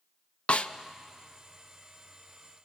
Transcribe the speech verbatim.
(no speech)